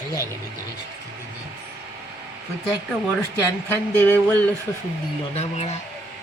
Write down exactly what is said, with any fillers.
জায়গাটা জিনিস বলছে একটা বড় স্ট্যান্ড ফ্যান দেবে বললে শ্বশুর দিল না মারা।